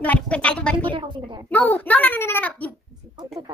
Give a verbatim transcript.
Like, good guy, but no, no, no, no, no, no, no. You.